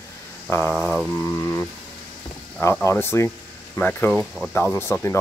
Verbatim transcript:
Um, honestly, Matco, a thousand something dollars.